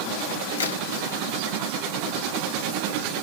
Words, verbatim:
(no speech)